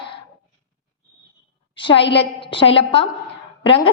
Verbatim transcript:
ಶೈಲ ಶೈಲಪ್ಪ, ರಂಗ